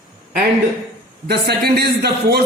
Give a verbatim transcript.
and the second is the force